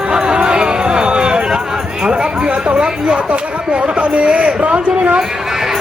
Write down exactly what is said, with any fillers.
เอาละครับเหงื่อตกแล้วเหงื่อตกแล้วครับผมตอนนี้ร้อนใช่ไหมครับ